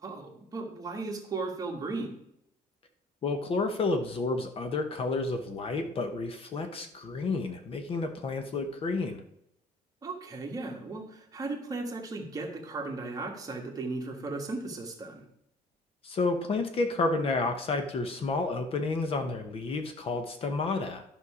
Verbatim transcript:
Oh, but why is chlorophyll green? Well, chlorophyll absorbs other colors of light but reflects green, making the plants look green. Okay, yeah. Well, how do plants actually get the carbon dioxide that they need for photosynthesis then? So plants get carbon dioxide through small openings on their leaves called stomata.